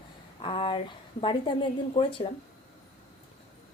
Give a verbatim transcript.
আর বাড়িতে আমি একদিন করেছিলাম,